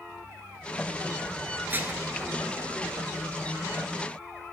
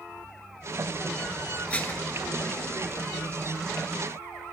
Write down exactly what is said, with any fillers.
(no speech)